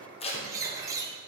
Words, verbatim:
(no speech)